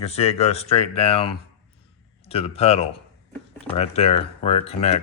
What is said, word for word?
You can see it goes straight down to the pedal right there where it connects.